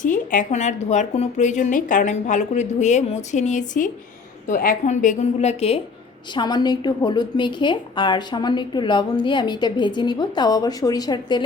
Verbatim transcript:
এখন আর ধোয়ার কোনো প্রয়োজন নেই, কারণ আমি ভালো করে ধুয়ে মুছে নিয়েছি। তো এখন বেগুনগুলোকে সামান্য একটু হলুদ মেখে আর সামান্য একটু লবণ দিয়ে আমি এটা ভেজে নিব, তাও আবার সরিষার তেলে।